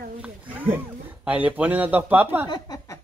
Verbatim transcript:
Ahí le ponen las dos papas.